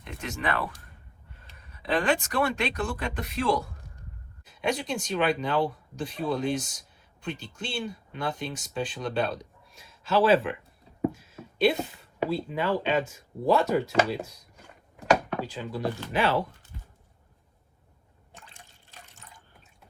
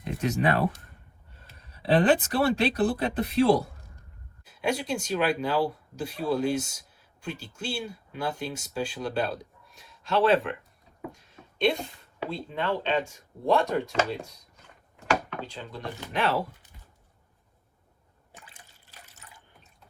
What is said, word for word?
It is now. Uh, let's go and take a look at the fuel. As you can see right now, the fuel is pretty clean, nothing special about it. However, if we now add water to it, which I'm gonna do now,